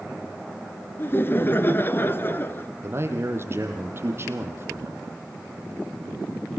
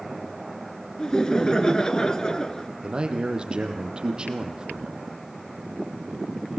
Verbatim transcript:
The night air is generally too chilling for him.